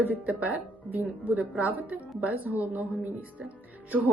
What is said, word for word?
Відтепер він буде правити без головного міністра. Чого